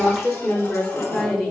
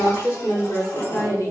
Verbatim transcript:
Conscious Member Society.